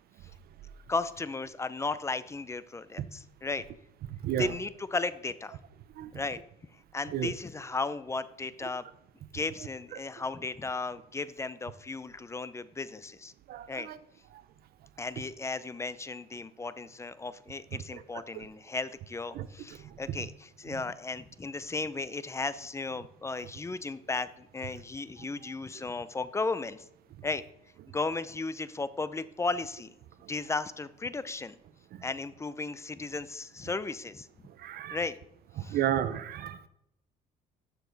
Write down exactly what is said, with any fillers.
customers are not liking their products, right? They Yeah. need to collect data, right? And this Yes. is how what data gives in, eh, how data gives them the fuel to run their businesses, right? And i- as you mentioned, the importance uh, of i- it's important in healthcare. Okay, so, uh, and in the same way, it has, you know, a huge impact, uh, hu- huge use uh, for governments, right? Governments use it for public policy, disaster prediction, and improving citizens' services, right? Yeah.